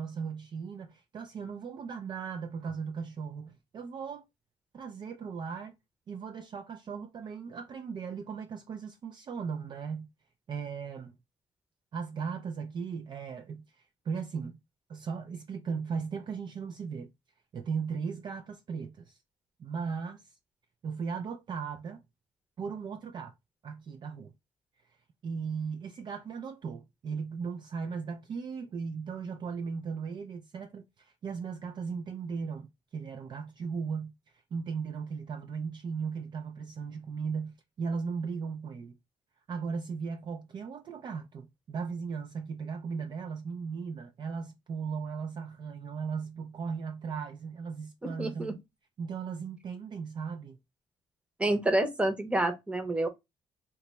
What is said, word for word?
nossa rotina. Então, assim, eu não vou mudar nada por causa do cachorro. Eu vou trazer para o lar e vou deixar o cachorro também aprender ali como é que as coisas funcionam, né? É, as gatas aqui, é, porque assim, só explicando, faz tempo que a gente não se vê. Eu tenho três gatas pretas, mas eu fui adotada por um outro gato aqui da rua. E esse gato me adotou. Ele não sai mais daqui, então eu já estou alimentando ele, etcétera. E as minhas gatas entenderam que ele era um gato de rua, entenderam que ele estava doentinho, que ele estava precisando de comida, e elas não brigam com ele. Agora, se vier qualquer outro gato da vizinhança aqui pegar a comida delas, menina, elas pulam, elas arranham, elas correm atrás, elas espantam. Então elas entendem, sabe? É interessante, gato, né, mulher?